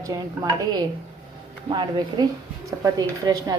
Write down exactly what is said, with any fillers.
Joint ಮಾಡಿ ಮಾಡ್ಬೇಕ್ರಿ. ಚಪಾತಿ ಫ್ರೆಶ್ನ